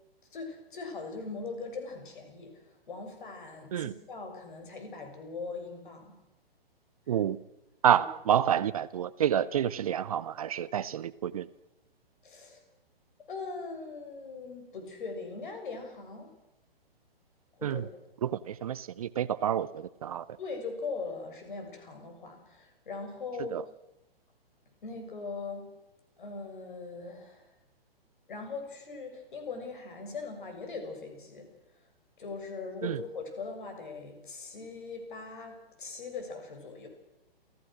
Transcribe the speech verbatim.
最最好的就是摩洛哥真的很便宜，往返机嗯票可能才一百多英镑。五啊，往返一百多，这个这个是联航吗？还是带行李托运？嗯，不确定，应该联航。对。嗯，如果没什么行李，背个包，我觉得挺好的。对就够了，时间也不长的话。然后是的。那个，呃，然后去英国那个海岸线的话也得坐飞机，就是如果坐嗯，火车的话得七八七个小时左右。